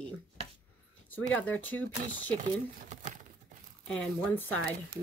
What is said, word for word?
So we got their two-piece chicken and one side